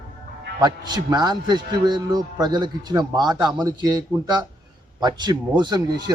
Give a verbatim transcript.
పచ్చి మేనిఫెస్టోలో ప్రజలకు ఇచ్చిన మాట అమలు చేయకుండా పచ్చి మోసం చేసి